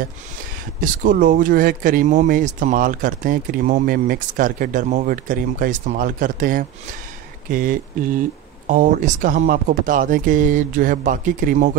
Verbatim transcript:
इसको लोग जो है क्रीमों में इस्तेमाल करते हैं, क्रीमों में मिक्स करके डर्मोविड क्रीम का इस्तेमाल करते हैं कि, और इसका हम आपको बता दें कि जो है बाकी क्रीमों का